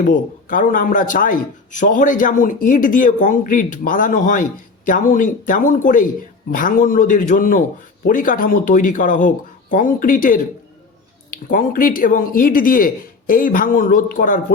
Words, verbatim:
কারণ আমরা চাই শহরে যেমন ইট দিয়ে কংক্রিট বাঁধানো হয় তেমনই তেমন করেই ভাঙন রোধের জন্য পরিকাঠামো তৈরি করা হোক। কংক্রিটের কংক্রিট এবং ইট দিয়ে এই ভাঙন রোধ করার